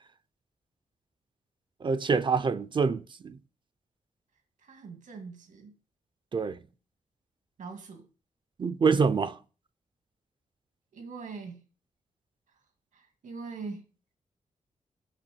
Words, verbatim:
而且他很正直。他很正直。对。老鼠。为什么？因为，因为